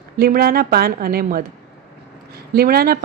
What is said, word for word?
લીમડાના પાન અને મધ. લીમડાના